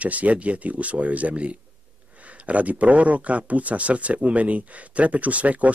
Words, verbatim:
će sjedjeti u svojoj zemlji. Radi proroka puca srce u meni, trepeću sve kosti